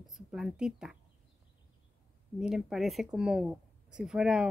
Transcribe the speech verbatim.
su plantita. Miren, parece como si fuera